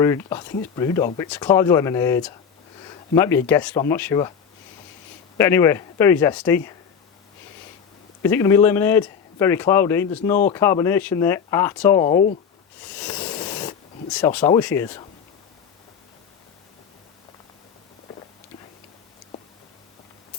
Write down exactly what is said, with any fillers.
I think it's Brewdog, but it's cloudy lemonade. It might be a guest, I'm not sure. But anyway, very zesty. Is it going to be lemonade? Very cloudy. There's no carbonation there at all. Let's see how sour she is.